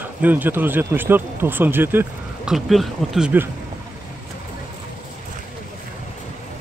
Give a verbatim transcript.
nol yetti yüz yetmiş dört doksan yedi kırk bir otuz bir.